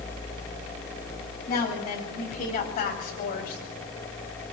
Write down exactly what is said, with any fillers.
Now and then we paid up back scores.